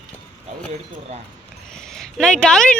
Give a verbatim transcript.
கவுரி எடுத்து விடுறான். நான் கவுரி